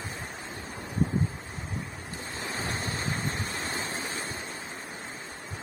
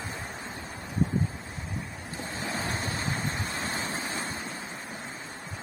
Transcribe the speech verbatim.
(no speech)